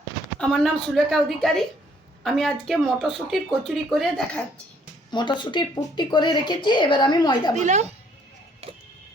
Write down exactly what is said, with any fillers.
আমার নাম সুলেখা অধিকারী। আমি আজকে মটরশুঁটির কচুরি করে দেখাচ্ছি। মটরশুঁটির পুরটি করে রেখেছি, এবার আমি ময়দা দিলাম।